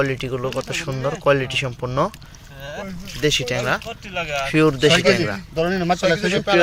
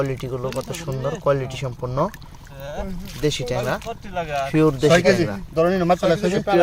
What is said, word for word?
কোয়ালিটিগুলো কত সুন্দর, কোয়ালিটি সম্পন্ন দেশি ট্যাংরা, পিওর দেশি ট্যাংরা।